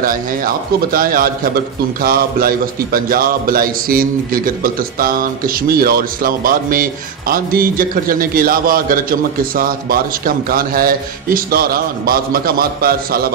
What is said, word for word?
आए हैं आपको बताएं आज खैबर पख्तूनख्वा, बलाई वस्ती पंजाब, बलाई सिंध, गिलगित बल्तिस्तान, कश्मीर और इस्लामाबाद में आंधी झक्खड़ चलने के अलावा गरज चमक के साथ बारिश का इम्कान है। इस दौरान बाज़ मकामात पर साला